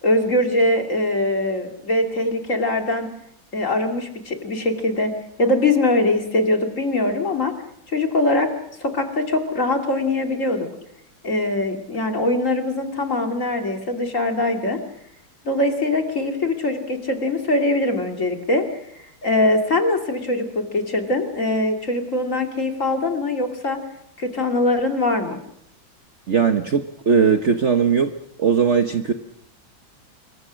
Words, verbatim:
özgürce e, ve tehlikelerden e, arınmış bir, bir şekilde, ya da biz mi öyle hissediyorduk bilmiyorum ama çocuk olarak sokakta çok rahat oynayabiliyorduk. E, yani oyunlarımızın tamamı neredeyse dışarıdaydı. Dolayısıyla keyifli bir çocuk geçirdiğimi söyleyebilirim öncelikle. Ee, sen nasıl bir çocukluk geçirdin? Ee, çocukluğundan keyif aldın mı, yoksa kötü anıların var mı? Yani çok e, kötü anım yok. O zaman için kötü